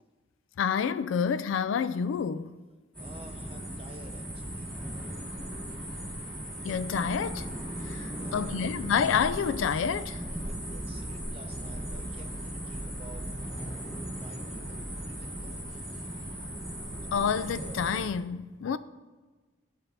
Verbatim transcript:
I am good. How are you? Uh, I'm tired actually. You're tired? Okay. Why are you tired? I couldn't sleep last night. I kept thinking about our goodbye dinner. All the time.